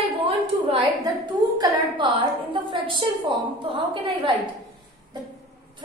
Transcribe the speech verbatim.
I want to write the two colored part in the fraction form, so how can I write?